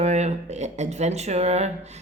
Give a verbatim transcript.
adventurer